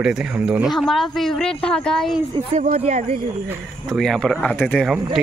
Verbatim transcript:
थे हम दोनों, हमारा फेवरेट था गाइस, इससे बहुत यादें जुड़ी है। तो यहाँ पर आते थे हम।